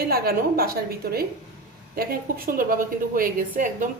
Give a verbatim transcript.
লাগানো বাসার ভিতরে। দেখেন খুব সুন্দরভাবে কিন্তু হয়ে গেছে একদম।